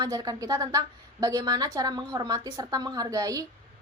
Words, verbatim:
mengajarkan kita tentang bagaimana cara menghormati serta menghargai